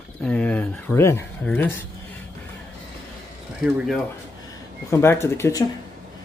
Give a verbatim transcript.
And we're in. There it is. So here we go. We'll come back to the kitchen.